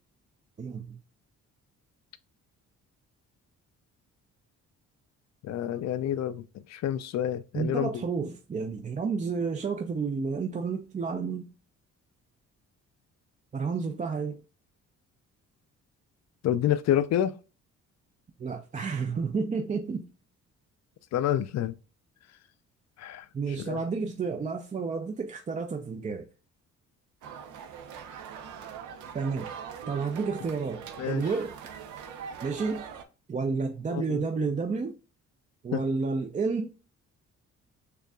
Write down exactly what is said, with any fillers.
مم. يعني يعني إيه رمز؟ مش فاهم السؤال، من يعني رمز ثلاث إيه؟ حروف، يعني رمز شبكة الإنترنت العالمية. الرمز بتاعها إيه؟ طب اديني اختيارات كده. لا. أصل أنا ال- مش مش طب عارف. هديك اختيار، لا أصلا لو اديتك اختيارات هتتجاوب. تمام. طب هديك اختيارات: ماشي. الويب، ماشي، ولا الدبليو دبليو دبليو، ولا الانت،